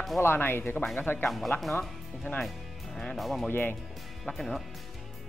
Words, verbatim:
của loa này thì các bạn có thể cầm và lắc nó như thế này. Đó, đổi vào màu vàng, lắc cái nữa